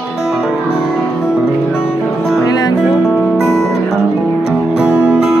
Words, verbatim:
(no speech)